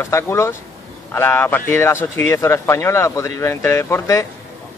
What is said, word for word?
obstáculos. A, la, a partir de las ocho y diez hora española la podréis ver en Teledeporte.